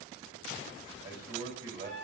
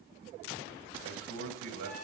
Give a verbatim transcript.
I told people